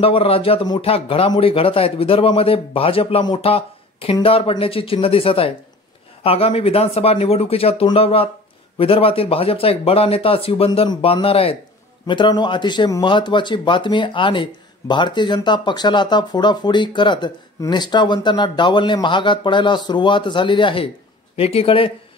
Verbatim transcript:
राज्यात मोठ्या घडामोडी घडत आहेत। विदर्भामध्ये भाजपला मोठा खिंडार पडण्याची चिन्ह दिसत आहे। आगामी विधानसभा निवडणुकीच्या तोंडावर विदर्भातील भाजपचा एक बडा नेता शिवबंधन बांधणार आहेत। मित्रांनो, अतिशय महत्त्वाची बातमी आणि भारतीय जनता पक्षाला आता फोडाफोडी करत निष्ठावंतांना डावलणे महागात पडायला सुरुवात झालेली आहे। एकीकडे